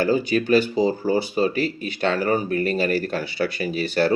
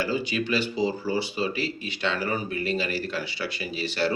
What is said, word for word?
G plus four floors తోటి ఈ stand alone building అనేది కన్స్ట్రక్షన్ చేశారు.